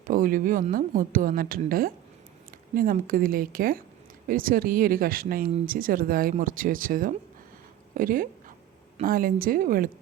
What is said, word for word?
ഇപ്പോൾ ഉലുവി ഒന്ന് മൂത്ത് വന്നിട്ടുണ്ട്. ഇനി നമുക്കിതിലേക്ക് ഒരു ചെറിയൊരു കഷ്ണം ഇഞ്ചി ചെറുതായി മുറിച്ച് വെച്ചതും ഒരു നാലഞ്ച് വെളു